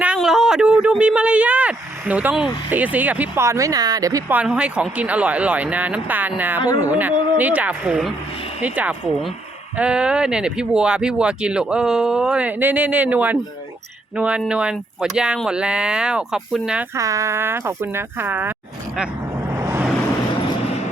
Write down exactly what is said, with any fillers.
นั่งรอดูดูมีมารยาทหนูต้องตีซีกับพี่ปอนไว้นะเดี๋ยวพี่ปอนเขาให้ของกินอร่อยอร่อยนะน้ำตาลนะพวกหนูนะนี่จ่าฝูงนี่จ่าฝูงเออเนี่ยเดี๋ยวพี่วัวพี่วัวกินลูกเออเนี่ยเนี่ยเนี่ยนวลนวลนวลหมดย่างหมดแล้วขอบคุณนะคะขอบคุณนะคะอ่ะ